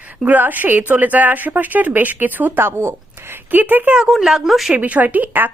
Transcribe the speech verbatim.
গ্রাসে চলে যায় আশেপাশের বেশ কিছু তাঁবুও। কি থেকে আগুন লাগলো সে বিষয়টি